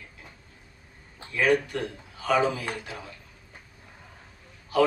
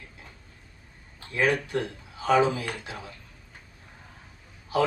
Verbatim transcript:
எழுத்து ஆளுமை இருக்கிறவர்.